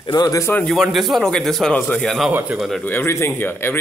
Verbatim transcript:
You know, this one, you want this one? Okay, this one also here. Now what you're gonna do? Everything here. Everything.